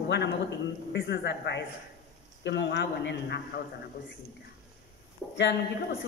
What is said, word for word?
One of my business advisor, you know, I want to knock out an opposite. Jan, you know,